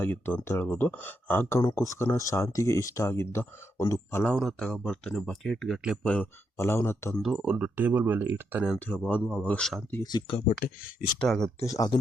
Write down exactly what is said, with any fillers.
ಆಗಿತ್ತು ಅಂತ ಹೇಳ್ಬೋದು. ಆ ಕಾರಣಕ್ಕೋಸ್ಕರ ಶಾಂತಿಗೆ ಇಷ್ಟ ಆಗಿದ್ದ ಒಂದು ಪಲಾವ್ನ ತಗೊಬರ್ತಾನೆ, ಬಕೆಟ್ ಗಟ್ಟಲೆ ಪ ಪಲಾವ್ನ ತಂದು ಒಂದು ಟೇಬಲ್ ಮೇಲೆ ಇಡ್ತಾನೆ ಅಂತ ಹೇಳ್ಬೋದು. ಆವಾಗ ಶಾಂತಿಗೆ ಸಿಕ್ಕಾಪಟ್ಟೆ ಇಷ್ಟ ಆಗುತ್ತೆ. ಅದನ್ನ